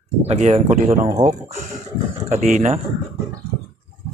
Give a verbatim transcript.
Lagyan ko dito ng hook, kadina.